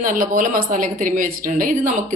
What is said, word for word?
നല്ലപോലെ മസാലയൊക്കെ തിരുമ്മി വെച്ചിട്ടുണ്ട്. ഇത് നമുക്ക്